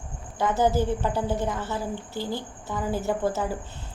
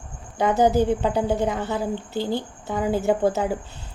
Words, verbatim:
రాధాదేవి పటం దగ్గర ఆహారం తిని తాను నిద్రపోతాడు.